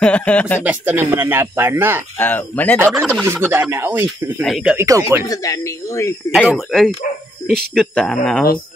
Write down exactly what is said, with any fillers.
Basta-basta nang mananapan na. Ah, manada. Ano nang gisgutan na, uy. Ay, ikaw, ikaw, Kon. Ay, ikaw, ay, isgutan na, uy.